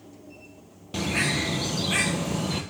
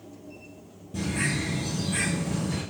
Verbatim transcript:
(no speech)